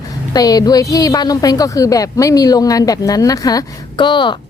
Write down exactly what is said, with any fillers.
แต่ด้วยที่บ้านน้องแป้งก็คือแบบไม่มีโรงงานแบบนั้นนะคะก็